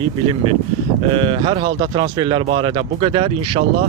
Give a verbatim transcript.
bilinmir. Hər halda transferlər barədə bu qədər. İnşallah